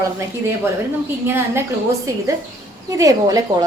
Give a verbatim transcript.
Collar neck ഇതേപോലെ വരും. നമുക്ക് ഇങ്ങനെ തന്നെ ക്ലോസ് ചെയ്ത് ഇതേപോലെ കോളർ